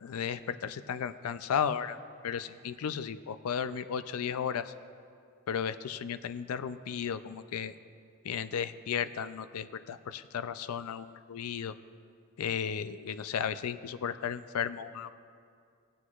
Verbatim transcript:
de despertarse tan can- cansado, ¿verdad? Pero si- incluso si vos podés dormir ocho o diez horas, pero ves tu sueño tan interrumpido, como que vienen, te despiertan, no te despertás por cierta razón, algún ruido, eh, que no sé, a veces incluso por estar enfermo uno